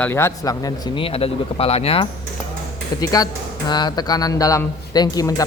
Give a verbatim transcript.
Kita lihat selangnya di sini ada juga kepalanya. Ketika uh, tekanan dalam tangki mencapai